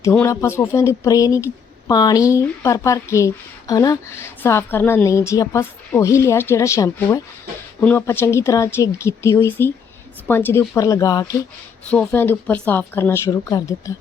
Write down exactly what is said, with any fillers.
ਤੇ ਹੁਣ ਆਪਾਂ ਸੋਫਿਆਂ ਦੇ ਉੱਪਰ ਇਹ ਨਹੀਂ ਕਿ ਪਾਣੀ ਭਰ ਭਰ ਕੇ ਹੈ ਨਾ ਸਾਫ਼ ਕਰਨਾ, ਨਹੀਂ ਜੀ। ਆਪਾਂ ਉਹੀ ਲਿਆ ਜਿਹੜਾ ਸ਼ੈਂਪੂ ਹੈ, ਉਹਨੂੰ ਆਪਾਂ ਚੰਗੀ ਤਰ੍ਹਾਂ ਚੇਕ ਕੀਤੀ ਹੋਈ ਸੀ, ਸਪੰਜ ਦੇ ਉੱਪਰ ਲਗਾ ਕੇ ਸੋਫਿਆਂ ਦੇ ਉੱਪਰ ਸਾਫ਼ ਕਰਨਾ ਸ਼ੁਰੂ ਕਰ ਦਿੱਤਾ।